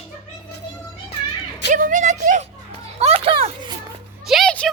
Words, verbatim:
E vou vir aqui. Ó, Tom. Gente,